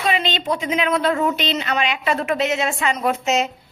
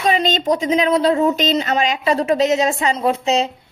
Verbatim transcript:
করে নিই প্রতিদিনের মতো রুটিন। আমার একটা দুটো বেজে যাবে স্নান করতে।